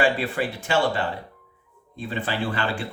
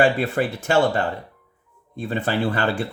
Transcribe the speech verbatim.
I'd be afraid to tell about it, even if I knew how to get